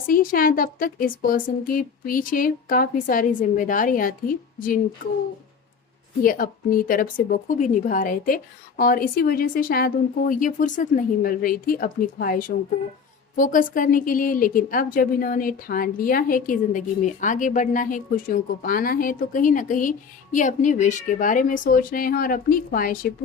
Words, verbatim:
सी शायद अब तक इस पर्सन के पीछे काफ़ी सारी जिम्मेदारियां थी जिनको ये अपनी तरफ से बखूबी निभा रहे थे, और इसी वजह से शायद उनको ये फुर्सत नहीं मिल रही थी अपनी ख्वाहिशों को फोकस करने के लिए। लेकिन अब जब इन्होंने ठान लिया है कि ज़िंदगी में आगे बढ़ना है, खुशियों को पाना है, तो कहीं ना कहीं ये अपनी विश के बारे में सोच रहे हैं और अपनी ख्वाहिशें